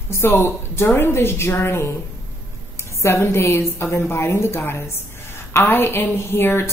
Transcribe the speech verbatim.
So during this journey, seven days of embodying the goddess, I am here